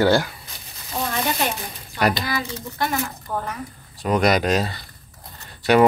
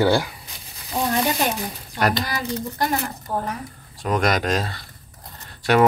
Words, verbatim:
Kira ya? Oh ada kayaknya. Soalnya ada. Libur kan anak sekolah. Semoga ada ya. Saya mau